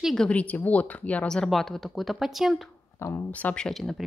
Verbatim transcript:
и говорите: вот, я разрабатываю такой-то патент, там, сообщайте, например,